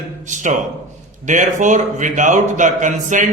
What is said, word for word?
straw. Therefore, without the consent